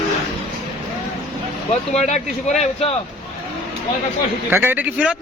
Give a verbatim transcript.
তোমার ডাক দিছি পরে বুঝছো কাকা এটা কি ফিরত